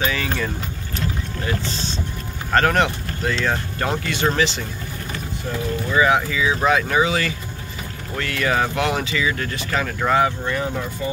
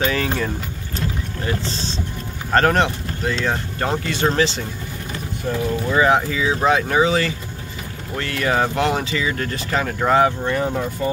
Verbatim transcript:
thing, and it's, I don't know, the uh, donkeys are missing. So we're out here bright and early. We uh, volunteered to just kind of drive around our farm.